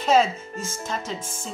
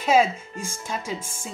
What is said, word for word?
head, he started singing.